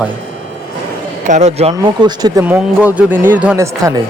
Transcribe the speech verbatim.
হয়। কারো জন্মকুষ্ঠিতে মঙ্গল যদি নির্ধন স্থানে